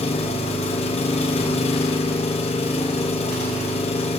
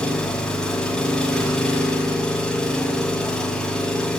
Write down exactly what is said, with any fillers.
(no speech)